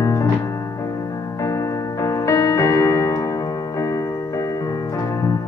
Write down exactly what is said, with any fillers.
(no speech)